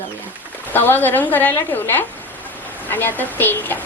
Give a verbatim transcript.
तवा गरम करायला ठेवलाय आणि आता तेल टाक.